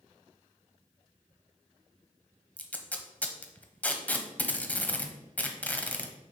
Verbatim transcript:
(no speech)